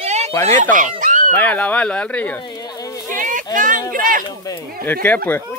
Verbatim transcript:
Juanito, vaya a lavarlo al río. ¡Qué cangrejo! ¿El qué pues?